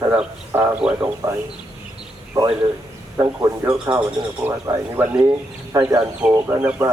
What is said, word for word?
ระดับอาบวยตรงไปร้อยเลยตั้งคนเยอะเข้าวันนึงเพราะว่าไปในวันนี้ท่านอาจารย์โพก็นับว่า